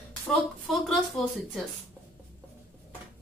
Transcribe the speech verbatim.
four cross four switches.